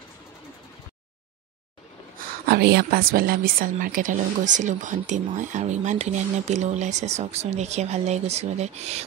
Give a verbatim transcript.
আৰু ইয়া পাছবেলা বিশাল মাৰ্কেটলৈ গৈছিলোঁ ভণ্টি মই আৰু ইমান ধুনীয়া ধুনীয়া পিলো ওলাইছে চকচোন দেখিয়ে ভাল লাগি গৈছিল